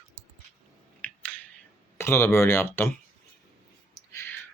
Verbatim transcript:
Burada da böyle yaptım.